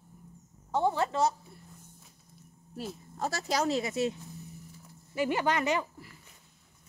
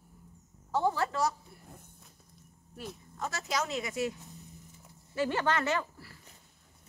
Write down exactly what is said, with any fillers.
เอาว่าเบิดดอกนี่เอาแต่แถวนี่ก็สิได้เมียบ้านแล้ว